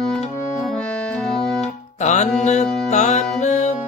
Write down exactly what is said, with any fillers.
ਤਨ ਤਨ